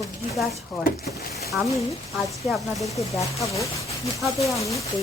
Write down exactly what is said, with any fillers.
সবজি গাছ হয়। আমি আজকে আপনাদেরকে দেখাবো কিভাবে আমি এই